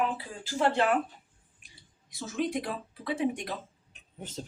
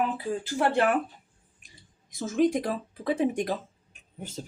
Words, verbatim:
Que tout va bien. Ils sont jolis tes gants. Pourquoi t'as mis tes gants? Je sais pas.